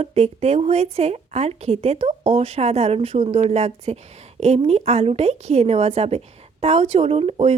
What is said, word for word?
দেখতেও হয়েছে আর খেতে তো অসাধারণ সুন্দর লাগছে। এমনি আলুটাই খেয়ে নেওয়া যাবে। তাও চলুন ওই